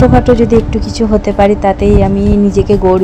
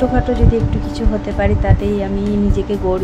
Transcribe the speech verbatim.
ছোটোখাটো যদি একটু কিছু হতে পারি তাতেই আমি নিজেকে গর্ব